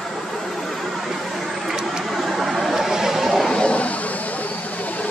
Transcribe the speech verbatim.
(no speech)